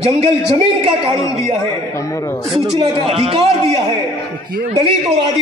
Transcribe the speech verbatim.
जंगल जमीन का कानून दिया है, सूचना का अधिकार दिया है, दलित और आदि